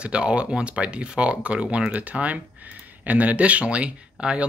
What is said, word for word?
to all at once by default, go to one at a time. And then additionally, uh, you'll